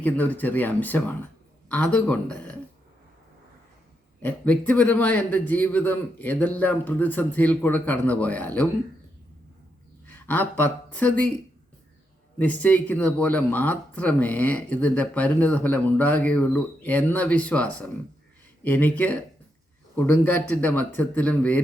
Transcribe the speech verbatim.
ക്കുന്ന ഒരു ചെറിയ അംശമാണ്. അതുകൊണ്ട് വ്യക്തിപരമായ എൻ്റെ ജീവിതം ഏതെല്ലാം പ്രതിസന്ധിയിൽ കൂടെ കടന്നു പോയാലും ആ പദ്ധതി നിശ്ചയിക്കുന്നത് പോലെ മാത്രമേ ഇതിൻ്റെ പരിണിതഫലം ഉണ്ടാകുകയുള്ളൂ എന്ന വിശ്വാസം എനിക്ക് കൊടുങ്കാറ്റിൻ്റെ മധ്യത്തിലും